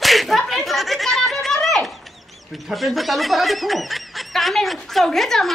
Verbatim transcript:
पिठा pen चालू करा दे रे पिठा पेन चालू करा दे तू कामे चौघे